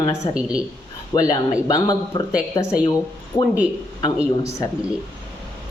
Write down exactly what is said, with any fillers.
mga sarili. Walang maibang magprotekta sa iyo kundi ang iyong sarili.